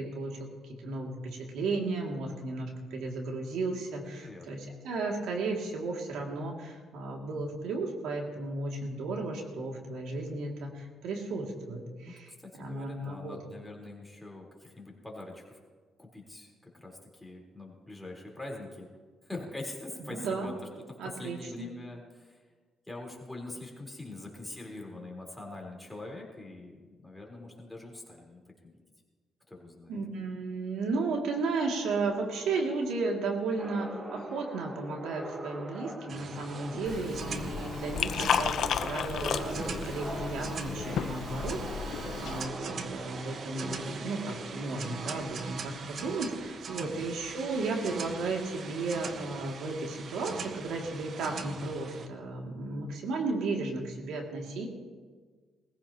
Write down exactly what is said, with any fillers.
получил какие-то новые впечатления, мозг немножко перезагрузился. То Верно. есть это, скорее всего, всё равно, а, было в плюс, поэтому очень здорово, что в твоей жизни это присутствует. Вот, кстати говоря, А, да, вот. надо, наверное, им еще каких-нибудь подарочков купить как раз таки на ближайшие праздники в качестве спасибо. А Да, то что-то в последнее отлично. время я уж больно слишком сильно законсервированный эмоционально человек и, наверно, может, они даже устали меня таким видеть. Кто его знает. М, ну, ты знаешь, э, вообще люди довольно охотно помогают своим близким на самом деле, и для них это, как правило, даже скорее приятно, чем наоборот. А, поэтому, ну, так можно, да, об этом так подумать. Вот, и еще я предлагаю тебе, а, в этой ситуации, когда тебе и так непросто, м, максимально бережно к себе относись.